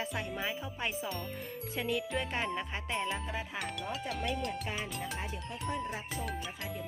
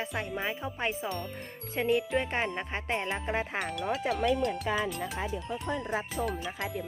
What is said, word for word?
ใส่ไม้เข้าไปสองชนิดด้วยกันนะคะแต่ละกระถางเนาะจะไม่เหมือนกันนะคะเดี๋ยวค่อยๆรับชมนะคะเดี๋ยว